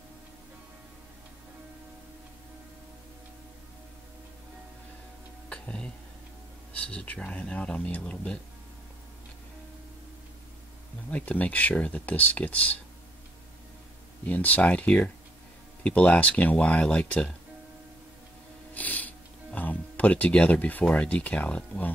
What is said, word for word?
Okay, this is drying out on me a little bit. I like to make sure that this gets the inside here. People ask, you know, why I like to um, put it together before I decal it. Well,